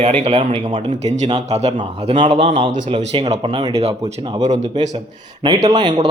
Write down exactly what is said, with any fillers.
யாரையும் கல்யாணம் பண்ணிக்க மாட்டேன்னு கெஞ்சினா கதர்னா, அதனால தான் நான் வந்து சில விஷயங்களை பண்ண வேண்டியதாக போச்சுன்னு அவர் வந்து பேச, நைட்டெல்லாம் என் கூட